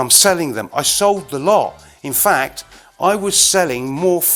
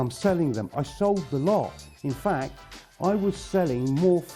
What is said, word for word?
I'm selling them. I sold the lot. In fact, I was selling more